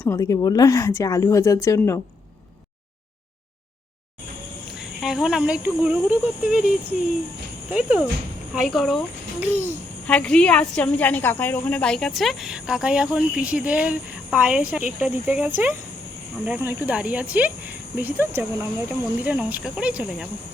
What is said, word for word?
তোমাদেরকে বললাম না যে আলু ভাজার জন্য। এখন আমরা একটু গুঁড়ো গুঁড়ো করতে বেরিয়েছি, তাই তো? হাই করো। হ্যাঁ, ঘি আসছে, আমি জানি। কাকাইয়ের ওখানে বাইক আছে, কাকাই এখন পিসিদের পায়েস কেকটা দিতে গেছে। আমরা এখন একটু দাঁড়িয়ে আছি, বেশি দূর যাবো না, আমরা এটা মন্দিরে নমস্কার করেই চলে যাব।